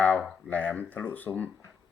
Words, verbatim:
ยาวแหลมทะลุซุ้ม